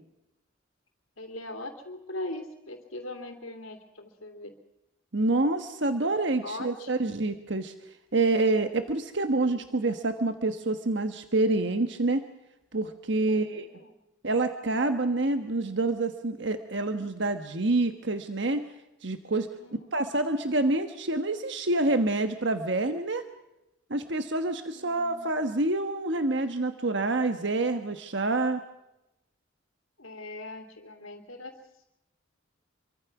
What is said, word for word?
Ele é ótimo para isso. Pesquisa na internet para você ver. Nossa, adorei, tia, essas Ótimo. dicas. É, é por isso que é bom a gente conversar com uma pessoa assim, mais experiente, né? Porque ela acaba, né, nos dando assim, é, ela nos dá dicas, né? De coisas. No passado, antigamente, tia, não existia remédio para verme, né? As pessoas acho que só faziam remédios naturais, ervas, chá. É, antigamente era